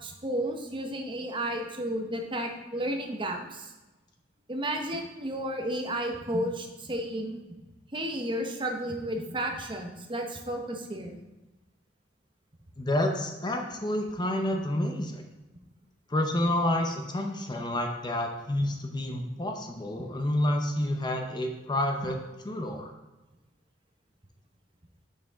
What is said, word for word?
schools using A I to detect learning gaps. Imagine your A I coach saying, "Hey, you're struggling with fractions. Let's focus here." That's actually kind of amazing. Personalized attention like that used to be impossible unless you had a private tutor.